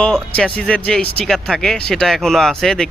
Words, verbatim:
চেসিসের যে স্টিকার থাকে সেটা এখনো আছে।